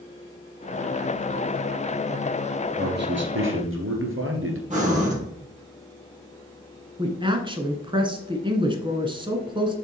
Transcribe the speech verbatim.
Our suspicions were divided. We actually pressed the English growers so close